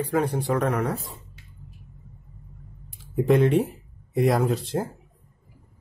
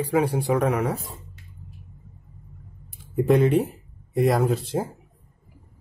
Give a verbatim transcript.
Explanation சொல்கிறேன் நான். இப்போ எல்இடி இது ஆரம்பிச்சிருச்சு.